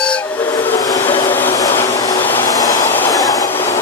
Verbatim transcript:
(no speech)